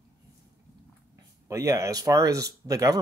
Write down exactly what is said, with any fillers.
But yeah, as far as the government